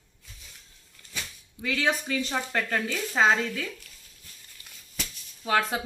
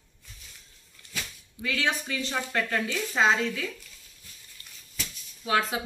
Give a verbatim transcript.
video screen shot పెట్టండి శారీది WhatsApp